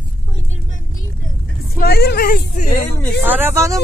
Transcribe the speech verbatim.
Spiderman'diydi. Spiderman'sin. Değil misin? Arabanın